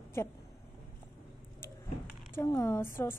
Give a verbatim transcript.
chật chẳng uh, sâu